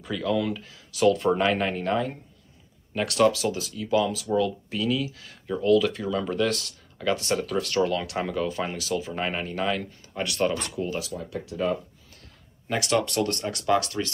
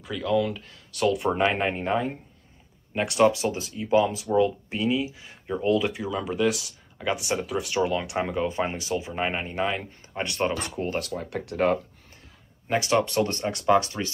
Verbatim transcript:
pre-owned, sold for nine ninety-nine. Next up, sold this eBaum's World beanie. You're old if you remember this. I got this at a thrift store a long time ago, finally sold for nine ninety-nine. I just thought it was cool, that's why I picked it up. Next up, sold this Xbox three